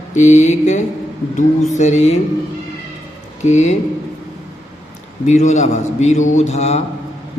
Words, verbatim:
एक दूसरे के विरोधाभास विरोधा